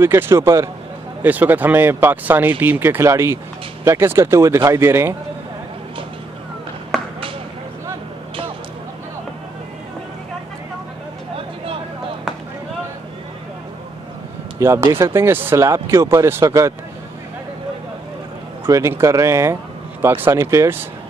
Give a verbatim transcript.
Wickets के ऊपर इस वक्त हमें पाकिस्तानी टीम के खिलाड़ी प्रैक्टिस करते हुए दिखाई दे रहे हैं। ये आप देख सकते हैं कि स्लैब के ऊपर इस वक्त ट्रेनिंग कर रहे हैं पाकिस्तानी प्लेयर्स।